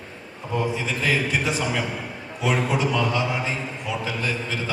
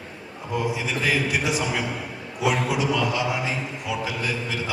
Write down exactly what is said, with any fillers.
അപ്പോൾ ഇതിൻ്റെ എത്തിൻ്റെ സമയം കോഴിക്കോട് മഹാറാണി ഹോട്ടലിൽ ഇവർ